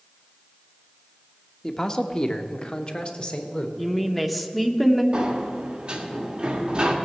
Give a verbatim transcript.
The Apostle Peter, in contrast to Saint Luke. You mean they sleep in the